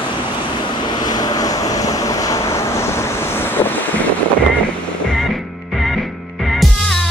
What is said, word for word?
(no speech)